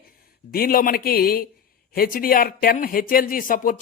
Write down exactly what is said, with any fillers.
దీనిలో మనకి HDR ten HLG support